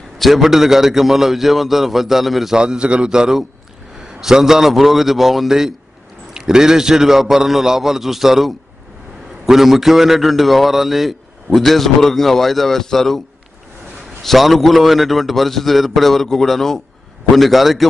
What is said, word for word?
చేపట్టిన కార్యక్రమంలో విజయవంతమైన ఫలితాలను మీరు సాధించగలుగుతారు. సంతాన పురోగతి బాగుంది. రియల్ ఎస్టేట్ వ్యాపారంలో లాభాలు చూస్తారు. కొన్ని ముఖ్యమైనటువంటి వ్యవహారాల్ని ఉద్దేశపూర్వకంగా వాయిదా వేస్తారు. సానుకూలమైనటువంటి పరిస్థితులు ఏర్పడే వరకు కూడాను కొన్ని కార్యక్రమాలు